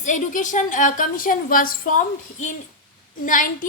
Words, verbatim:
Education uh, Commission was formed in nineteen